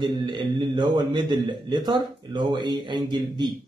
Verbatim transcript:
اللي هو الميدل لتر اللي هو ايه انجل بي.